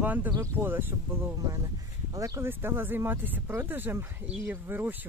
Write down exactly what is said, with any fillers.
лавандове поле, щоб було в мене. Але коли стала займатися продажем і вирощуванням,